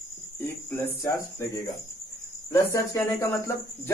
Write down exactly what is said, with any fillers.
एक plus charge लगेगा। Plus charge कहने का मतलब